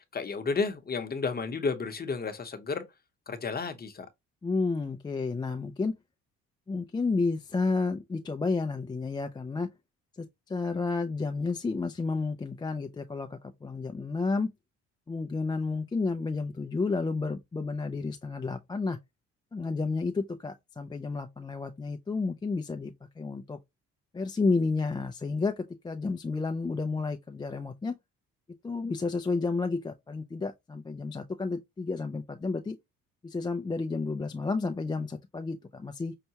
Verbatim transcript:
Kak, ya udah deh, yang penting udah mandi, udah bersih, udah ngerasa seger, kerja lagi, Kak. Mmm, oke. Nah, mungkin mungkin bisa dicoba ya nantinya ya, karena secara jamnya sih masih memungkinkan gitu ya, kalau Kakak pulang jam enam, kemungkinan mungkin nyampe jam tujuh lalu ber bebenah diri setengah delapan. Nah, setengah jamnya itu tuh, Kak, sampai jam delapan lewatnya itu mungkin bisa dipakai untuk versi mininya, sehingga ketika jam sembilan udah mulai kerja remote-nya, itu bisa sesuai jam lagi, Kak, paling tidak sampai jam satu kan t tiga sampai empat jam berarti bisa sam dari jam dua belas malam sampai jam satu pagi tuh, Kak, masih